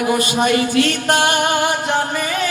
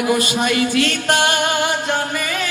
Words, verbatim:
গোসাই জিতা জানে